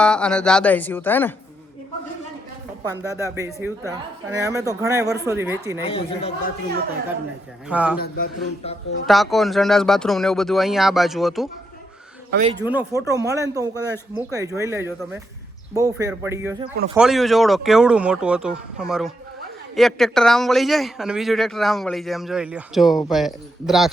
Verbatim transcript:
અને દાદા સીવતા હે ને પપ્પા ને દાદા બે સીવતા અને અમે તો ઘણા વર્ષોથી વેચી નાખ્યું છે. હા ટાંકો ને સંડાસ બાથરૂમ ને એવું બધું અહીંયા આ બાજુ હતું. હવે એ જૂનો ફોટો મળે ને તો હું કદાચ મૂકાઈ જોઈ લેજો તમે. બહુ ફેર પડી ગયો છે પણ ફળિયું જોડો કેવડું મોટું હતું અમારું. એક ટ્રેક્ટર આમ વળી જાય અને બીજું ટ્રેક્ટર આમ વળી જાય એમ જોઈ લ્યો. જો ભાઈ દ્રાક્ષ